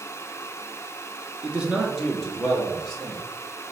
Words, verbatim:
It does not do to dwell on this thing.